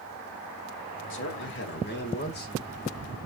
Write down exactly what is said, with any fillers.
Sir, I had a man once.